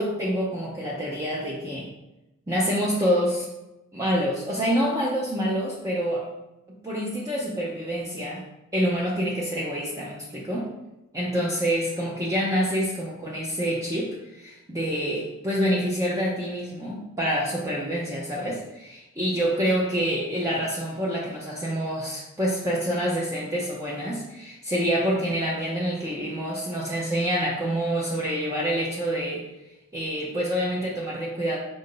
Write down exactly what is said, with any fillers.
tengo como que la teoría de que nacemos todos malos. O sea, y no malos, malos, pero por instinto de supervivencia, el humano tiene que ser egoísta, ¿me explico? Entonces, como que ya naces como con ese chip de, pues, beneficiarte a ti mismo para supervivencia, ¿sabes? Y yo creo que la razón por la que nos hacemos, pues, personas decentes o buenas sería porque en el ambiente en el que vivimos nos enseñan a cómo sobrellevar el hecho de, eh, pues, obviamente tomar de cuidado